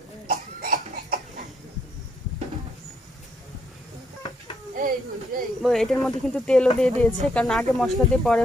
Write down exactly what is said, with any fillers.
এটার মধ্যে কিন্তু তেলও দিয়ে দিয়েছে, কারণ আগে মশলা দিয়ে পরে